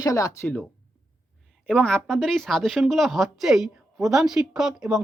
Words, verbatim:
সালে আসছিল এবং আপনাদের এই সাজেশনগুলো হচ্ছেই প্রধান শিক্ষক এবং